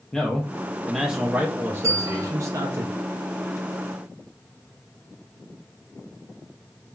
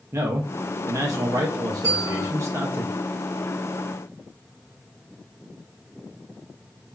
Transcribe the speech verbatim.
No, the National Rifle Association stopped it.